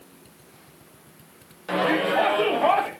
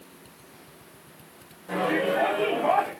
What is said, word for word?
Hey,